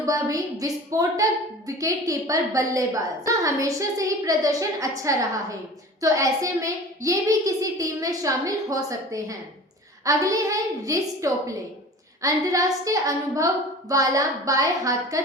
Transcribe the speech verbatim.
भी विस्फोटक विकेटकीपर बल्लेबाज का हमेशा से ही प्रदर्शन अच्छा रहा है, तो ऐसे में ये भी किसी टीम में शामिल हो सकते हैं। अगले हैं रिस टोपले, अंतर्राष्ट्रीय अनुभव वाला बाएं हाथ का